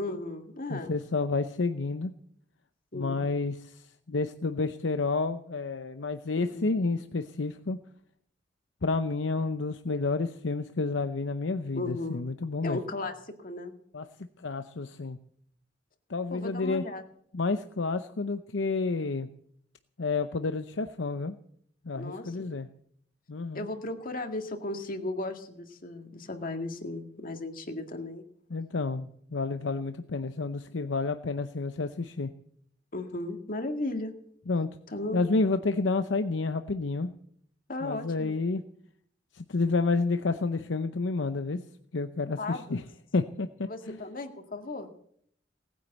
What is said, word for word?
Uhum. É. Você só vai seguindo. Uhum. Mas desse do besterol, é, mas esse em específico, pra mim é um dos melhores filmes que eu já vi na minha vida, assim, Uhum. muito bom É um mesmo. clássico, né? Classicaço, assim. Pô, Talvez vou eu dar uma diria olhada. mais clássico do que é, O Poderoso Chefão, viu? Eu arrisco Nossa. dizer. Eu vou Uhum. procurar ver se eu consigo. Eu gosto dessa, dessa vibe, assim, mais antiga também. Então, vale, vale muito a pena. Esse é um dos que vale a pena, assim, você assistir. Uhum. Maravilha. Pronto. Yasmin, Então, vou ter que dar uma saidinha rapidinho. tá Mas ótimo. aí, se tu tiver mais indicação de filme, tu me manda, vê? Porque eu quero Claro. assistir. Você também, por favor?